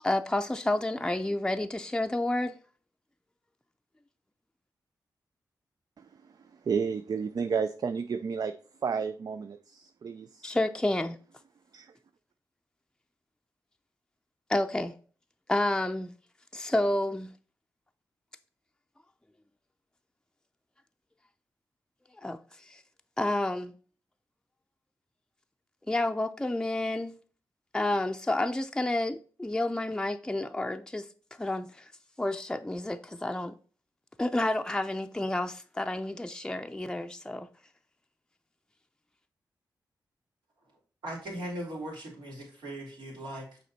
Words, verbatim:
Apostle Sheldon, are you ready to share the word? Hey, good evening, guys. Can you give me like five more minutes, please? Sure can. Okay. Um, so, oh, um, yeah, welcome in. Um, so I'm just gonna yield my mic and or just put on worship music because I don't, I don't have anything else that I need to share either. So I can handle the worship music for you if you'd like.